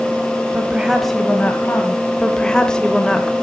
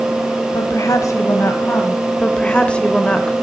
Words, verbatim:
But perhaps he will not come. But perhaps he will not come.